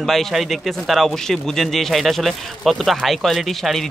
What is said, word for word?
বা এই শাড়ি দেখতেছেন তারা অবশ্যই বুঝেন যে এই শাড়িটা আসলে কতটা হাই কোয়ালিটির শাড়ি